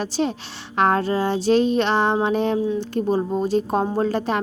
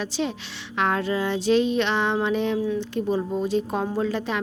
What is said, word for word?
আছে। আর যেই মানে কি বলবো, যে কম্বলটাতে